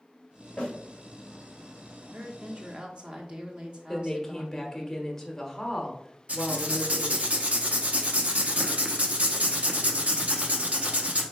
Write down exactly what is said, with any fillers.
Their adventure outside Déroulade's house. Then they came back again into the hall while the nurses